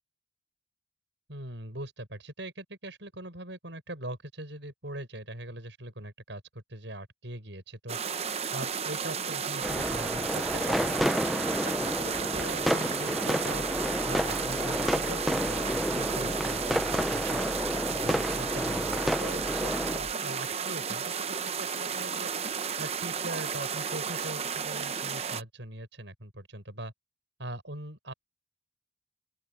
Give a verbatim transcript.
হুম, বুঝতে পারছি। তো এক্ষেত্রে কি আসলে কোনভাবে কোন একটা ব্লকেজে যদি পড়ে যায়, দেখা গেল যে আসলে কোন একটা কাজ করতে যেয়ে আটকে গিয়েছে। তো আ ওই কাজটা যখন আসলে করবেন সেক্ষেত্রে আসলে আ কিভাবে করে আসলে মানে ওই কাজটা শেষ করবেন? বা কিভাবে করে আসলে এগিয়ে যাবেন আরকি? মানে করতে পারবেন আরকি। তো সেক্ষেত্রে যদি আ আটকে যান, তো সেক্ষেত্রে কি আসলে কোন যে আ টিচার বা কোন প্রফেসর থেকে কোন সাহায্য নিয়েছেন এখন পর্যন্ত? বা আ অন আ